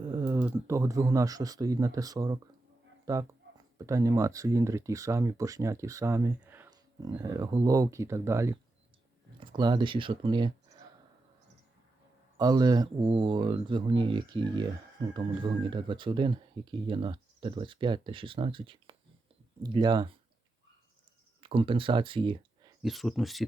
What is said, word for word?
того двигуна, що стоїть на Т сорок. Так, питань нема, циліндри ті самі, поршня ті самі, головки і так далі, вкладиші, шатуни. Але у двигуні, який є, ну, тому двигуні Д двадцять один, який є на Т двадцять п'ять, Т шістнадцять, для компенсації відсутності